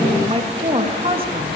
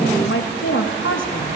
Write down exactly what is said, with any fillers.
But uh, of course not.